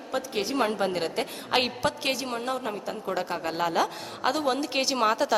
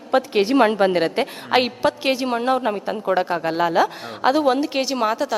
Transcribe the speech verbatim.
ಇಪ್ಪತ್ತು K G ಮಣ್ಣು ಬಂದಿರುತ್ತೆ. ಆ ಇಪ್ಪತ್ತು ಕೆ ಜಿ ಮಣ್ಣು ಅವ್ರು ನಮಗೆ ತಂದು ಕೊಡೋಕ್ಕಾಗಲ್ಲ ಅಲ್ಲ, ಅದು ಒಂದು ಕೆ ಜಿ ಮಾತ್ರ